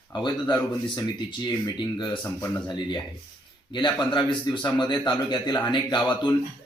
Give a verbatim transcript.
अवैध दारूबंदी समितीची मीटिंग संपन्न झालेली आहे. गेल्या पंधरा वीस दिवसांमध्ये तालुक्यातील अनेक गावातून